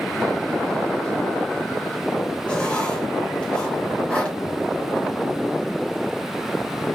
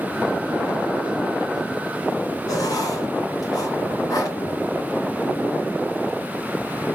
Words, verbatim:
(no speech)